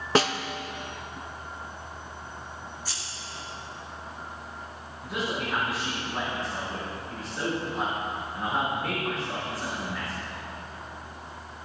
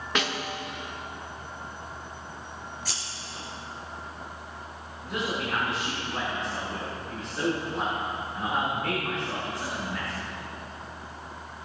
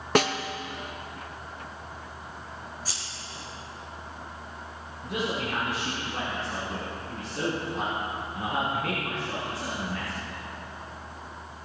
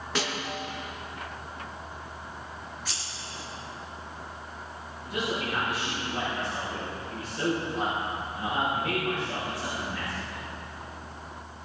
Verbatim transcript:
Just looking at the sheet to wipe myself with, it is so fun, and I'll have made myself a certain mess of it.